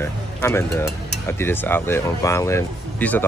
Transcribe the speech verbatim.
I'm in the Adidas outlet on Vineland. These are the